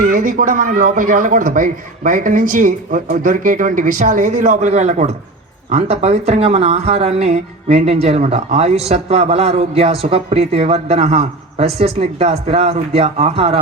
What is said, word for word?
ఏది కూడా మనకి లోపలికి వెళ్ళకూడదు. బయట బయట నుంచి దొరికేటువంటి విషయాలు ఏది లోపలికి వెళ్ళకూడదు. అంత పవిత్రంగా మన ఆహారాన్ని మెయింటైన్ చేయాలన్నమాట. ఆయుష్ సత్వ బలారోగ్య సుఖప్రీతి వివర్ధన రస్య స్నిగ్ధ స్థిరాహృద్య ఆహార